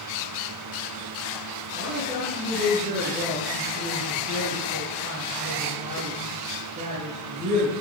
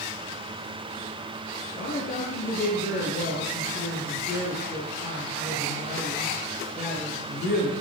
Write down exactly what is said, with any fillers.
Really